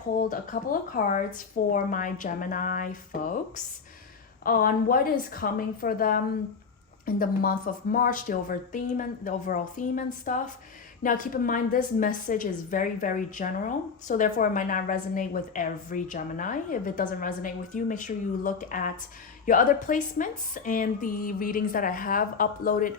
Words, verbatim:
pulled a couple of cards for my Gemini folks on what is coming for them in the month of March, the over theme and the overall theme and stuff. Now, keep in mind, this message is very, very general. So therefore, it might not resonate with every Gemini. If it doesn't resonate with you, make sure you look at your other placements and the readings that I have uploaded